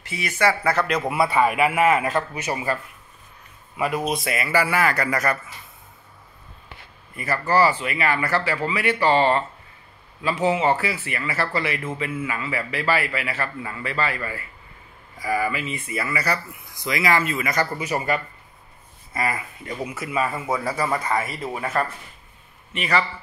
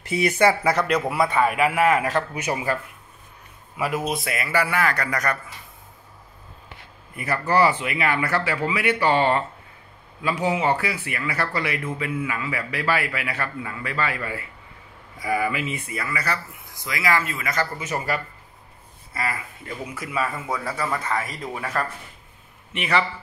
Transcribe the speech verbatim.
พี แซด นะครับเดี๋ยวผมมาถ่ายด้านหน้านะครับคุณผู้ชมครับมาดูแสงด้านหน้ากันนะครับนี่ครับก็สวยงามนะครับแต่ผมไม่ได้ต่อลำโพงออกเครื่องเสียงนะครับก็เลยดูเป็นหนังแบบใบ้ๆไปนะครับหนังใบ้ๆไปอ่าไม่มีเสียงนะครับสวยงามอยู่นะครับคุณผู้ชมครับอ่าเดี๋ยวผมขึ้นมาข้างบนแล้วก็มาถ่ายให้ดูนะครับนี่ครับ